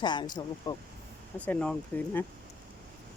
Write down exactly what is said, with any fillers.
ฐานสกปรกไม่ใช่นอนพื้นนะ